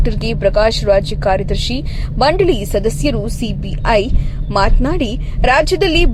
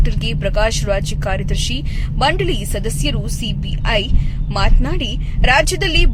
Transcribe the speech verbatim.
ಗೆ ಪ್ರಕಾಶ್ ರಾಜ್ ಕಾರ್ಯದರ್ಶಿ ಮಂಡಳಿ ಸದಸ್ಯರು ಸಿಬಿಐ ಮಾತನಾಡಿ, ರಾಜ್ಯದಲ್ಲಿ